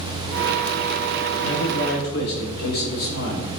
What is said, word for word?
Heaven by a twist encased in a smile.